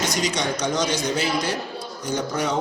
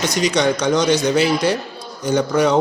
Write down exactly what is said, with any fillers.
específica del calor es de veinte en la prueba